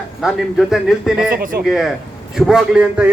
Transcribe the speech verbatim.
ನಾನು ನಿಮ್ ಜೊತೆ ನಿಲ್ತೀನಿ, ನಿಮ್ಗೆ ಶುಭವಾಗ್ಲಿ ಅಂತ